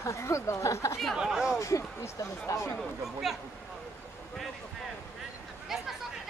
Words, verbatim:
Ništa ne stavljamo.